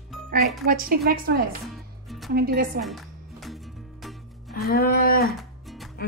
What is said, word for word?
All right, what do you think the next one is? I'm gonna do this one. Uh,